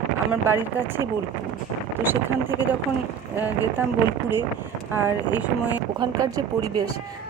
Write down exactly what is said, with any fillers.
আমার বাড়ির কাছেই বোলপুর, তো সেখান থেকে যখন যেতাম বোলপুরে, আর এই সময় ওখানকার যে পরিবেশ